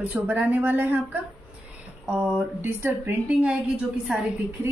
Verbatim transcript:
sober आने वाला है आपका और डिजिटल प्रिंटिंग आएगी जो कि सारी दिख रही